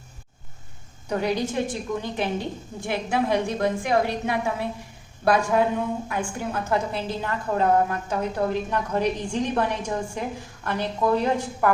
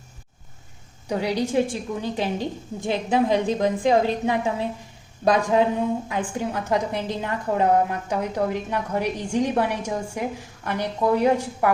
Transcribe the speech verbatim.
તો રેડી છે ચીકુની કેન્ડી, જે એકદમ હેલ્ધી બનશે. આવી રીતના તમે બજારનું આઈસ્ક્રીમ અથવા તો કેન્ડી ના ખવડાવવા માંગતા હોય તો આવી રીતના ઘરે ઇઝીલી બની જશે અને કોઈ જ